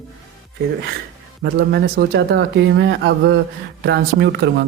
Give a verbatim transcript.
फिर मतलब मैंने सोचा था कि मैं अब ट्रांसम्यूट करूँगा